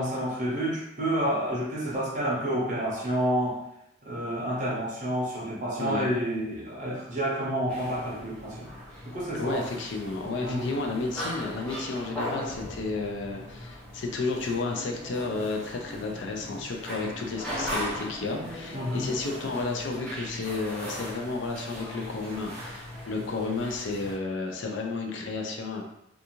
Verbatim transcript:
C'est imprévu, tu peux a ajouter cet aspect un peu opération, heu, intervention sur des patients Ouais. et être directement en contact avec le patient. Du coup, c'est Ouais, ça. effectivement. Ouais, Mmh. effectivement, la médecine la médecine en général, c'était, heu, c'est toujours, tu vois, un secteur, heu, très, très intéressant, surtout avec toutes les spécialités qu'il y a et c'est Mmh. surtout en relation vu que c'est, heu, c'est vraiment en relation avec le corps humain. Le corps humain, c'est, heu, c'est vraiment une création